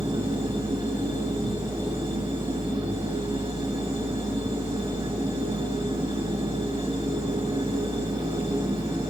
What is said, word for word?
(no speech)